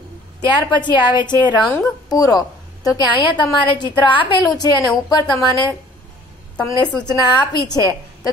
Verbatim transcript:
ત્યાર પછી આવે છે રંગ પૂરો, તો કે અહીંયા તમારે ચિત્ર આપેલું છે અને ઉપર તમારે તમને સૂચના આપી છે તો